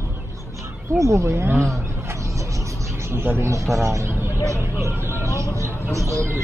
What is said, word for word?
Kubo ba yan? Ah. Ang galing mo parang.